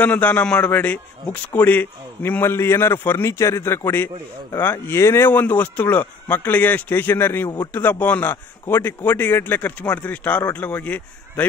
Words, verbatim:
ದಾನ ಮಾಡಬೇಡಿ, ಬುಕ್ಸ್ ಕೊಡಿ, ನಿಮ್ಮಲ್ಲಿ ಏನಾದ್ರು ಫರ್ನಿಚರ್ ಇದ್ರೆ ಕೊಡಿ, ಏನೇ ಒಂದು ವಸ್ತುಗಳು ಮಕ್ಕಳಿಗೆ ಸ್ಟೇಷನರಿ. ನೀವು ಹುಟ್ಟದ ಹಬ್ಬವನ್ನ ಕೋಟಿ ಕೋಟಿಗಟ್ಟಲೆ ಖರ್ಚು ಮಾಡ್ತೀರಿ ಸ್ಟಾರ್ ಹೋಟ್ಲಿಗೆ ಹೋಗಿ.